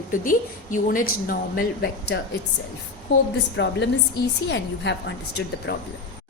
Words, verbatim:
to the unit normal vector itself. Hope this problem is easy and you have understood the problem.